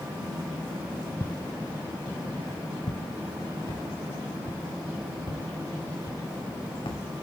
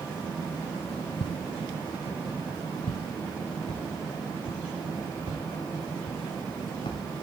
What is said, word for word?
(no speech)